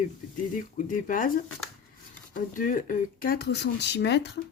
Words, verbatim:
des, des, des bases de euh, quatre centimètres.